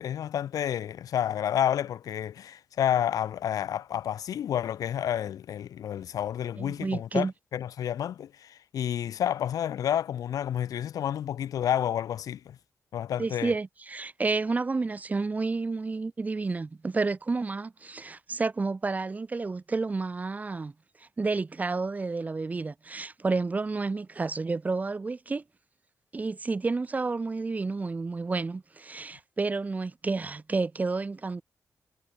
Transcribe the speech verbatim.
es bastante, o sea, agradable porque, o sea, a- a- a- apacigua lo que es el, el- lo del sabor del El whisky como tal, whisky. que no soy amante, y, o sea, pasa de verdad como una, como si estuvieses tomando un poquito de agua o algo así, pues. Es Sí, sí, bastante, es, es una combinación muy, muy divina, pero es como más, o sea, como para alguien que le guste lo más delicado de, de la bebida. Por ejemplo, no es mi caso, yo he probado el whisky y sí tiene un sabor muy divino, muy, muy bueno, pero no es que, ah, que quedó encantado.